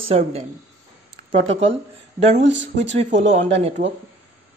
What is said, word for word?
serve them. Protocol: the rules which we follow on the network